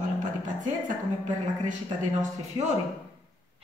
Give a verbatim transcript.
Fare un po' di pazienza come per la crescita dei nostri fiori.